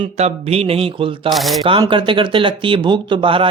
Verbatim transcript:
तब भी नहीं खुलता है। काम करते करते लगती है भूख तो बाहर